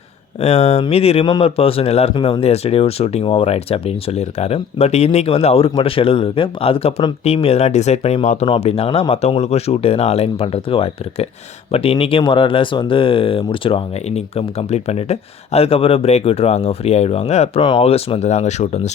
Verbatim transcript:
மீதி remember person எல்லாருக்குமே வந்து எஸ்டர்டே ஷூட்டிங் ஓவர் ஆகிடுச்சு அப்படின்னு சொல்லியிருக்காரு. பட் இன்றைக்கி வந்து அவருக்கு மட்டும் ஷெடியூல் இருக்குது. அதுக்கப்புறம் டீம் எதனா டிசைட் பண்ணி மாற்றணும் அப்படின்னாங்கன்னா மற்றவங்களுக்கும் ஷூட் எதனா அலைன் பண்ணுறதுக்கு வாய்ப்பு இருக்குது. பட் இன்றைக்கே மொரலஸ் வந்து முடிச்சிருவாங்க. இன்றைக்கி கம்ப்ளீட் பண்ணிவிட்டு அதுக்கப்புறம் பிரேக் விட்டுருவாங்க, ஃப்ரீ ஆகிடுவாங்க. அப்புறம் ஆகஸ்ட் மந்த் தாங்க ஷூட் வந்து